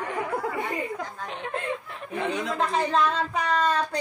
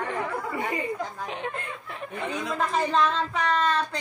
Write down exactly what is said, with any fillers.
Hindi mo na kailangan pa